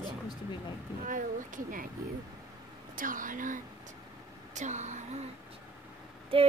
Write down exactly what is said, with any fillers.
It's supposed to be like this. I'm looking at you. Donut. Donut.